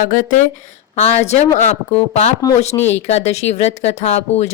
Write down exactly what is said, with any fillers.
स्वागत है। आज हम आपको पाप मोचनी एकादशी व्रत कथा पूजा